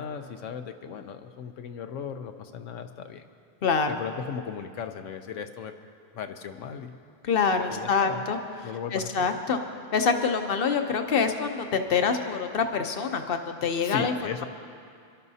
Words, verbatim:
si sabes de que, bueno, es un pequeño error, no pasa nada, está bien. Lo Claro. importante es como comunicarse, ¿no? Y decir: "Esto me pareció mal", Claro, y y ya está, exacto, no lo vuelvo a hacer. exacto, exacto. Lo malo yo creo que es cuando te enteras por otra persona, cuando te llega la Sí, informa eso.